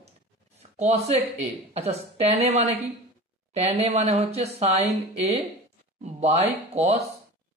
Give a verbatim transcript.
Cosec এ। আচ্ছা tan A মানে কি? ট্যান এ মানে হচ্ছে সাইন এ বাই কস